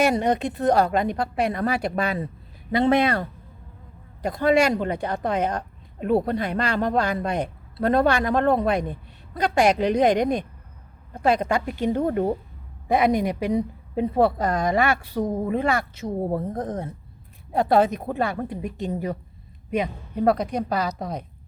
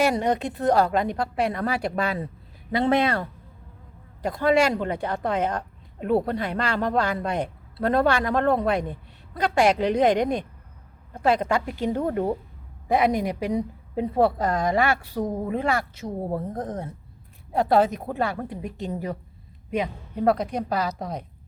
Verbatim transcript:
เออคิดซื้อออกแล้วนี่พักแป้นเอามาจากบ้านนางแมวจากข้อแล่นพุ่นล่ะจะเอาต่อยลูกเพิ่นหายมาเมื่อวานไว้เมื่อวานเอามาลงไว้นี่มันก็แตกเรื่อยๆเด้นี่เอาต่อยก็ตัดไปกินดูดูแต่อันนี้เนี่ยเป็นเป็นพวกอ่ารากซูหรือรากชูบ่มันก็เอิ้นเอาต่อยสิขุดรากมันกินไปกินอยู่เพียงเห็นบ่กระเทียมปลาต่อย